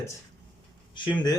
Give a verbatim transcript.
Evet. Şimdi